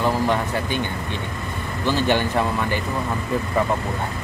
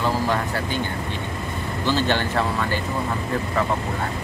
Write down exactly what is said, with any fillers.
Kalau membahas settingan, ini gue ngejalanin sama Manda itu hampir beberapa bulan.